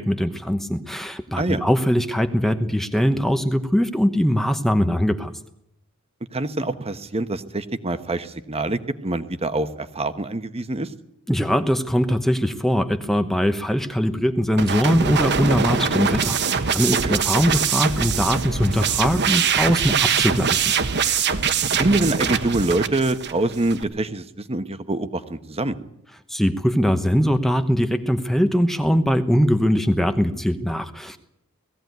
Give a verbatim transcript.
mit den Pflanzen. Bei Ah den ja. Auffälligkeiten werden die Stellen draußen geprüft und die Maßnahmen angepasst. Und kann es dann auch passieren, dass Technik mal falsche Signale gibt und man wieder auf Erfahrung angewiesen ist? Ja, das kommt tatsächlich vor, etwa bei falsch kalibrierten Sensoren oder unerwartetem Wetter. Dann ist Erfahrung gefragt, um Daten zu hinterfragen und draußen abzugleichen. Bringen denn eigentlich junge Leute draußen ihr technisches Wissen und ihre Beobachtung zusammen? Sie prüfen da Sensordaten direkt im Feld und schauen bei ungewöhnlichen Werten gezielt nach.